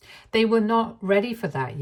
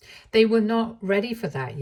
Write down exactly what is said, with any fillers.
They were not ready for that